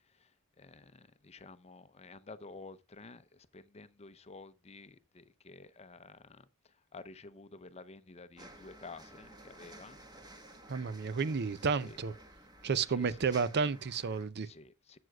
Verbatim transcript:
eh, diciamo, è andato oltre spendendo i soldi de- che eh, ha ricevuto per la vendita di due case che aveva. Mamma mia, quindi E tanto, cioè sì, sì, scommetteva tanti soldi. sì, sì.